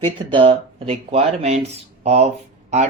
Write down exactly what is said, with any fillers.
with the requirements of